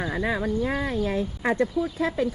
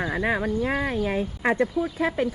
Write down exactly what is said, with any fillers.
มันง่ายไงอาจจะพูดแค่เป็น